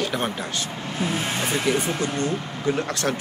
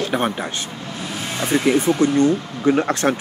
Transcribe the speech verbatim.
davantage. africain il faut que ñu gën a accentuer